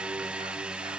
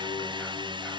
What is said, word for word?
(no speech)